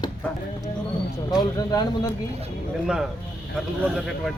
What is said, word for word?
కౌలు రాని ముందరికి నిన్న కర్నూలులో జరిగినటువంటి